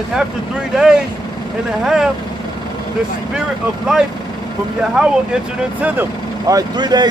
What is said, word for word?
After three days and a half, the spirit of life from Yahweh entered into them. All right, three days.